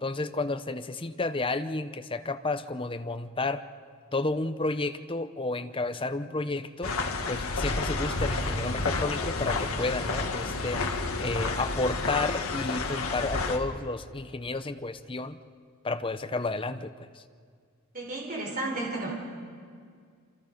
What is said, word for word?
Entonces, cuando se necesita de alguien que sea capaz como de montar todo un proyecto o encabezar un proyecto, pues siempre se busca el ingeniero mecatrónico para que pueda, ¿no? este, eh, aportar y juntar a todos los ingenieros en cuestión para poder sacarlo adelante, pues. Sí, qué interesante esto que